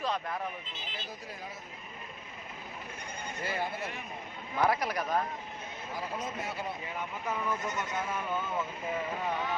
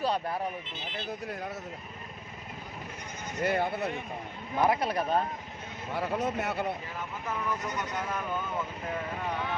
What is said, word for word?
మరకలు కదా మరకలు మేకలు